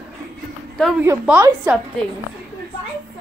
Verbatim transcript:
Don't forget to buy something.